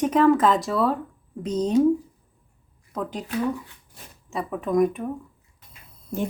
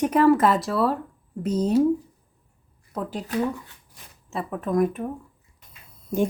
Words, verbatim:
capsicum, গাজর, বিন, potato, তারপর tomato দিয়ে